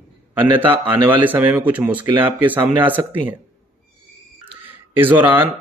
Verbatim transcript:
अन्यथा आने वाले समय में कुछ मुश्किलें आपके सामने आ सकती हैं। इस दौरान